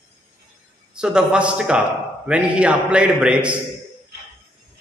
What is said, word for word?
So the first car, when he applied brakes,